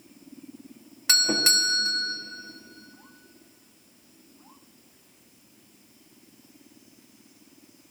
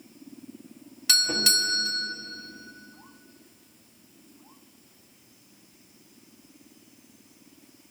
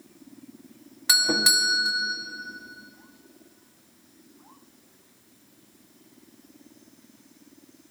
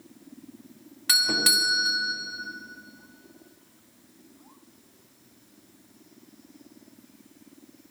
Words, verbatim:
(no speech)